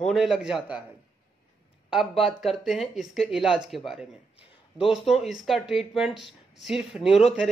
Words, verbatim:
होने लग जाता है। अब बात करते हैं इसके इलाज के बारे में। दोस्तों, इसका ट्रीटमेंट सिर्फ न्यूरोथेरेपी